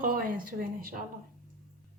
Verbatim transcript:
خوين سوينا إن شاء الله.